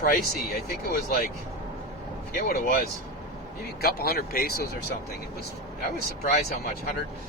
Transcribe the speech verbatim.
pricey. I think it was like, I forget what it was, maybe a couple hundred pesos or something. It was, I was surprised how much, one hundred,